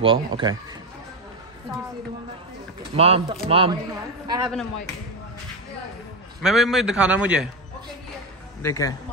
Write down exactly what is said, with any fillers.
Well, okay. Did you see the one back there? Mom, mom. I have it in white. मैं मैं दिखाना मुझे. देखें.